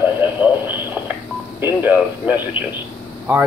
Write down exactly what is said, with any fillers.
Inbound messages.